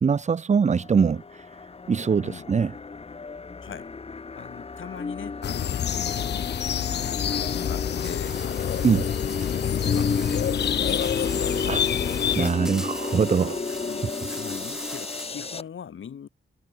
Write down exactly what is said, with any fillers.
なさそうな人もいそうですね。はい。あの、たまにね、あの、ことがあって、あうん。の、近くでなるほど。はい。けど、基本はみん